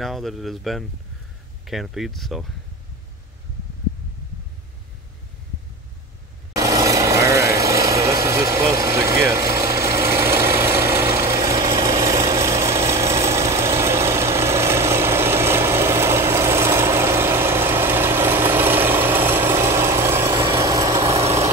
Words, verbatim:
now that it has been canopied, so. Alright, so this is as close as it gets.